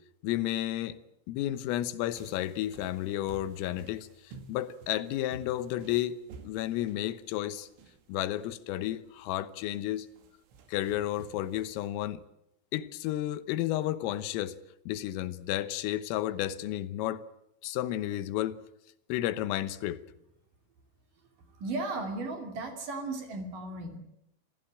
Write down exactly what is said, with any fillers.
We may be influenced by society, family, or genetics, but at the end of the day, when we make choice whether to study hard changes, career, or forgive someone, it's uh, it is our conscious decisions that shapes our destiny, not some invisible predetermined script. Yeah, you know, that sounds empowering.